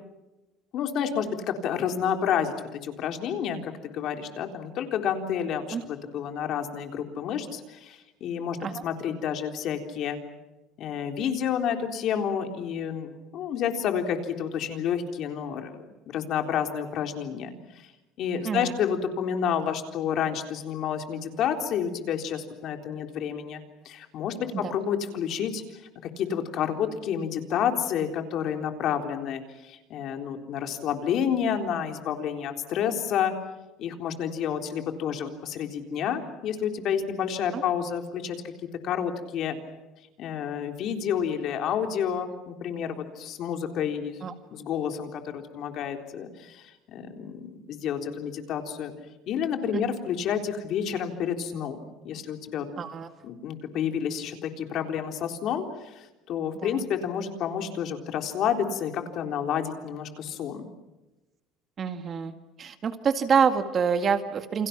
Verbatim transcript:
Ну, знаешь, может быть, как-то разнообразить вот эти упражнения, как ты говоришь, да, там не только гантели, а вот М. чтобы это было на разные группы мышц. И можно Ага. посмотреть даже всякие э, видео на эту тему и м, ну, взять с собой какие-то вот очень легкие, но р- разнообразные упражнения. И знаешь, М. ты вот упоминала, что раньше ты занималась медитацией, и у тебя сейчас вот на это нет времени. Может быть, Да. попробовать включить какие-то вот короткие медитации, которые направлены э, ну, вот на расслабление, на избавление от стресса. Их можно делать либо тоже вот посреди дня, если у тебя есть небольшая М. пауза, включать какие-то короткие э, видео или аудио, например, вот с музыкой, А. с голосом, который вот помогает э, эм, сделать эту медитацию. Или, например, Мгм. включать их вечером перед сном. Если у тебя вот, А. м, например, появились еще такие проблемы со сном, то, в Да. принципе, это может помочь тоже вот расслабиться и как-то наладить немножко сон. Мгм. Ну, кстати, да, вот, э, я, в в принципе